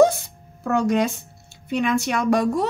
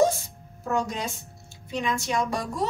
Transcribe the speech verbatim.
progres finansial bagus,